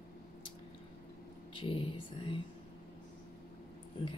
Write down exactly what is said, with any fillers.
Jeez, eh? Okay.